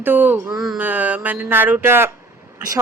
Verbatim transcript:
কিন্তু মানে নাড়ুটা